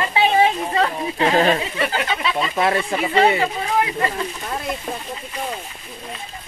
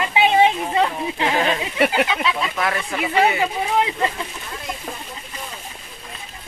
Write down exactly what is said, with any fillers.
Patay o, gizon. Pangpares sa kape. Gizon, kapurol. Pares sa kape ko.